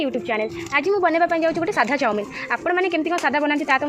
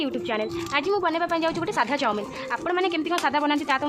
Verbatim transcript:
YouTube channel आज मुझे बनवाई जाऊँ गोटे साधा चाउमिन आपण मैंने केमती कौन साधा बनाती